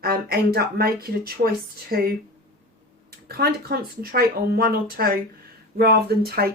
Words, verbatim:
um, end up making a choice to kind of concentrate on one or two rather than take